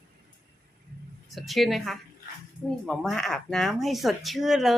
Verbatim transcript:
สดชื่นไหมคะนี่หมอมาอาบน้ำให้สดชื่นเลย